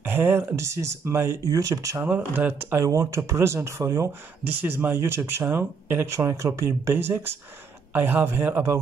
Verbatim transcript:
Here, this is my YouTube channel that I want to present for you. This is my YouTube channel, Electronic Repair Basics. I have here about